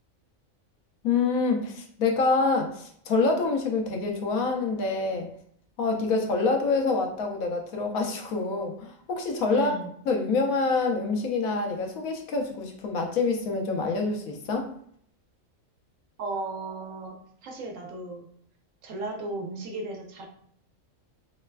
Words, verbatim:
음, 내가 전라도 음식을 되게 좋아하는데, 어, 네가 전라도에서 왔다고 내가 들어가지고, 혹시 음. 전라도에서 유명한 음식이나 네가 소개시켜주고 싶은 맛집 있으면 좀 알려줄 수 있어? 어, 사실 나도 전라도 음식에 대해서 잘